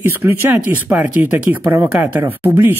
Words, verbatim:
исключать из партии таких провокаторов публично.